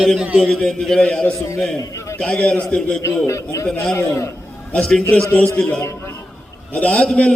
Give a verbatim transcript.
ಮುಗ್ದೋಗಿದೆ ಅಂತಿದ್ರೆ ಯಾರೋ ಸುಮ್ಮನೆ ಕಾಗೆ ಹಾರಿಸ್ತಿರ್ಬೇಕು ಅಂತ ನಾನು ಅಷ್ಟು ಇಂಟ್ರೆಸ್ಟ್ ತೋರಿಸ್ತಿಲ್ಲ. ಅದಾದ್ಮೇಲೆ